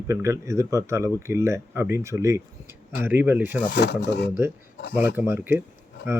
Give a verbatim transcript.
பெண்கள் எதிர்பார்த்த அளவுக்கு இல்லை அப்படின்னு சொல்லி ரீவேல்யூஷன் அப்ளை பண்ணுறது வந்து வழக்கமாக இருக்குது.